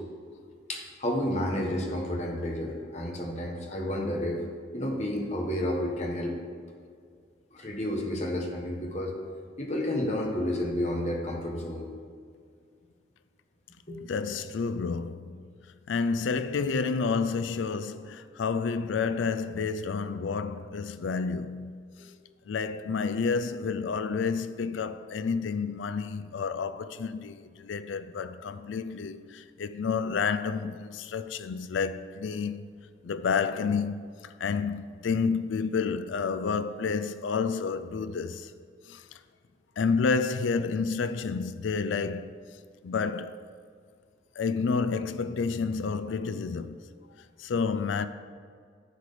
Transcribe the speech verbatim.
How we manage discomfort and pleasure. And sometimes I wonder if, you know, being aware of it can help reduce misunderstanding because people can learn to listen beyond their comfort zone. That's true, bro. And selective hearing also shows how we prioritize based on what is value. Like my ears will always pick up anything money or opportunity related, but completely ignore random instructions like clean the balcony and think people uh, workplace also do this. Employees hear instructions they like, but ignore expectations or criticisms. So man